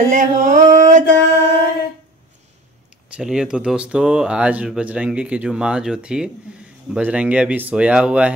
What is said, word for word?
चलिए तो दोस्तों, आज बजरंगी की जो माँ जो थी, बजरंगी अभी सोया हुआ है।